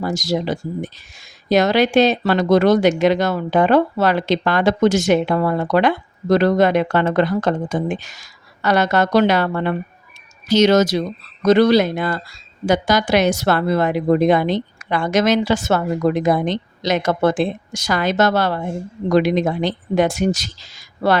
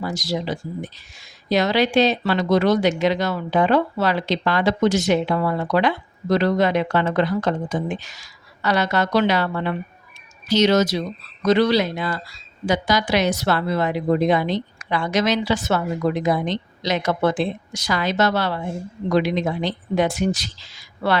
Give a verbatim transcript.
మంచి జరుగుతుంది. ఎవరైతే మన గురువులు దగ్గరగా ఉంటారో వాళ్ళకి పాద పూజ చేయటం వలన కూడా గురువుగారి యొక్క అనుగ్రహం కలుగుతుంది. అలా కాకుండా మనం ఈరోజు గురువులైన దత్తాత్రేయ స్వామి వారి గుడి కానీ, రాఘవేంద్ర స్వామి గుడి కానీ, లేకపోతే సాయిబాబా వారి గుడిని కానీ దర్శించి